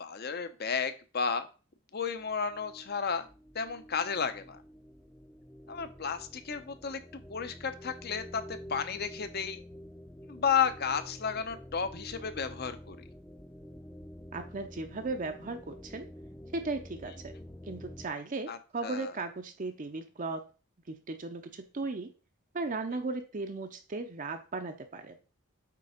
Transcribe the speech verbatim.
বাজারের ব্যাগ বা বই মোড়ানো ছাড়া তেমন কাজে লাগে না। আমার প্লাস্টিকের বোতল একটু পরিষ্কার থাকলে তাতে পানি রেখে দেই বা গাছ লাগানোর টব হিসেবে ব্যবহার করি। আপনার যেভাবে ব্যবহার করছেন সেটাই ঠিক আছে, কিন্তু চাইলে আচ্ছা। খবরের কাগজ দিয়ে টেবিল ক্লথ, গিফটের জন্য কিছু তৈরি বা রান্নাঘরে তেল মুছতে রাগ বানাতে পারেন।